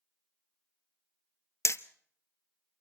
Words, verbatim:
(no speech)